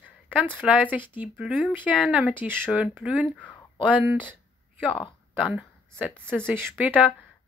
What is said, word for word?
ganz fleißig die Blümchen, damit die schön blühen. Und ja, dann setzt sie sich später